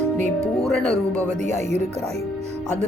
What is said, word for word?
நீ பூரண ரூபவதியாய் இருக்கிறாய். அது